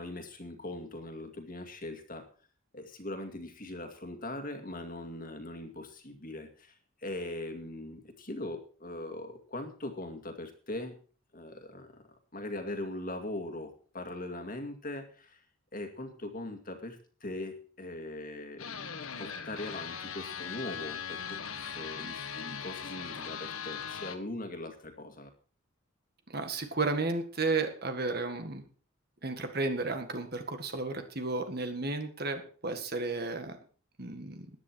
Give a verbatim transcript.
hai messo in conto nella tua prima scelta è sicuramente difficile da affrontare, ma non, non impossibile. E, e ti chiedo uh, quanto conta per te uh, magari avere un lavoro parallelamente e quanto conta per te eh, portare avanti questo nuovo percorso di studi, cosa significa per te sia l'una che l'altra cosa? Ma sicuramente avere un intraprendere anche un percorso lavorativo nel mentre può essere, mhmm,